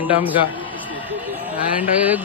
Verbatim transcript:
Damga and